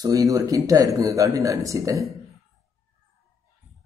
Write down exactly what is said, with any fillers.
So இது ஒரு ஹிண்ட்டாக இருக்குங்காண்டி நான் செய்தேன்.